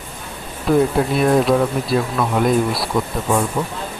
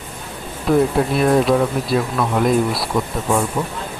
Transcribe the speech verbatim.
তো এটা নিয়ে এবার আমি যে কোনো হলে ইউজ করতে পারবো।